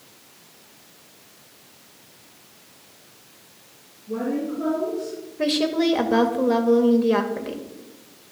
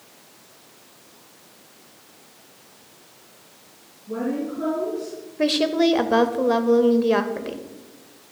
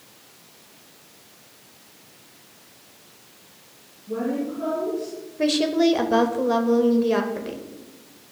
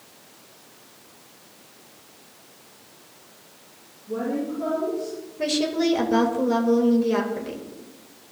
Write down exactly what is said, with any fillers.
Wedding clothes? Appreciably above the level of mediocrity.